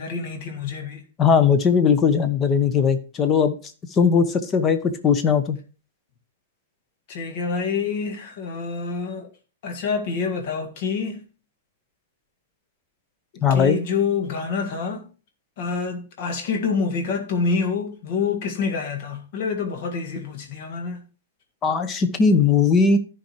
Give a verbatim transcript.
जानकारी नहीं थी मुझे भी। हाँ मुझे भी बिल्कुल जानकारी नहीं थी भाई। चलो अब तुम पूछ सकते हो भाई, कुछ पूछना हो तो। ठीक है भाई। अ, अच्छा आप ये बताओ कि हाँ कि भाई। जो गाना था अ, आशिकी टू मूवी का तुम ही हो, वो किसने गाया था? मतलब ये तो बहुत इजी पूछ दिया मैंने। आशिकी मूवी